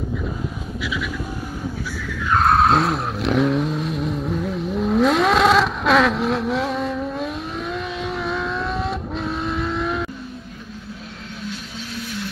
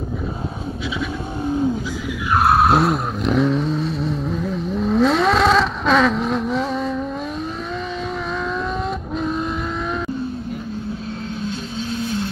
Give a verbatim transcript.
(no speech)